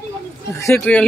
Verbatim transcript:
Is it really?